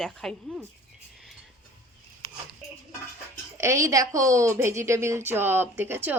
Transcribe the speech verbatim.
দেখাই। হুম এই দেখো ভেজিটেবিল চপ, দেখেছো?